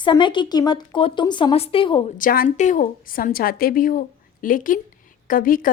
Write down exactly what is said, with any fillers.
समय की कीमत को तुम समझते हो, जानते हो, समझाते भी हो, लेकिन कभी कभी